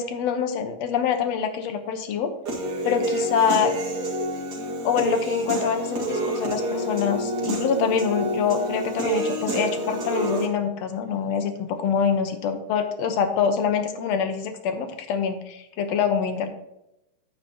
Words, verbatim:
Es que no, no sé, es la manera también en la que yo lo percibo, pero quizá, o bueno, lo que encuentro a veces en el discurso de las personas, incluso también un- yo creo que también he hecho, pues he hecho parte también de esas dinámicas, ¿no? No voy a decir un poco modelos y todo, todo, o sea, todo solamente es como un análisis externo, porque también creo que lo hago muy interno.